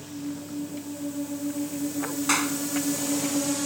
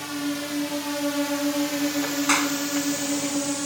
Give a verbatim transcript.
(no speech)